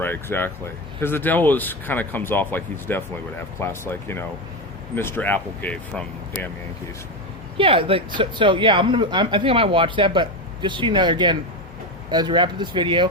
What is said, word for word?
Right, exactly. Because the devil is kind of comes off like he's definitely would have class, like, you know, Mister Applegate from Damn Yankees. Yeah, like so. so yeah, I'm gonna. I'm, I think I might watch that. But just so you know, again, as we wrap up this video,